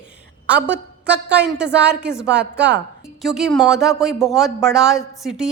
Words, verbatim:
अब तक का इंतज़ार किस बात का, क्योंकि मौधा कोई बहुत बड़ा सिटी